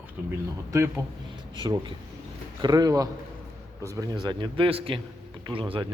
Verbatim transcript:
автомобільного типу, широкі крила, розбірні задні диски, потужна задня